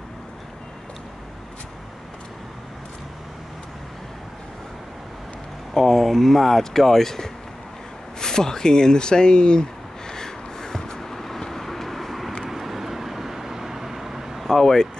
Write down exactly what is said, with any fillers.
Oh, mad, guys. Fucking insane. Oh, wait.